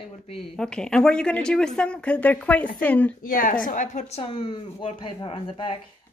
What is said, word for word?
It would be okay. And what are you going to do with them? Because they're quite I thin. Think, yeah, they're... so I put some wallpaper on the back